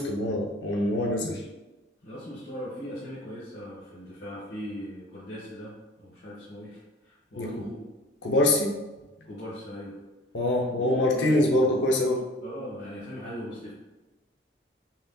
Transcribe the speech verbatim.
كمان ونواجه زي. انا اصلا مستغرب في اسامي كويسه في الدفاع، في قداسي ده ومش عارف اسمه ايه، واروخو. كوبارسي. كوبارسي ايوه. اه وهو مارتينيز برضه كويس قوي. اه يعني اسامي حلوه بس